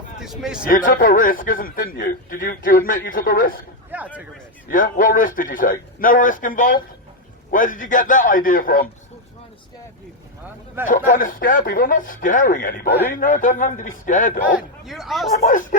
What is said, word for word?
dismiss it. You took a risk, isn't it, didn't you? Did you, do you admit you took a risk? Yeah, I took a risk. Yeah? What risk did you take? No risk involved? Where did you get that idea from? Stop trying to scare people, man. Stop trying to scare people? I'm not scaring anybody. Man. No, I don't have to be scared of. Man, you asked... Why am I scared?